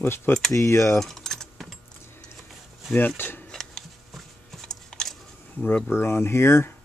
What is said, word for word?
let's put the uh, vent rubber on here.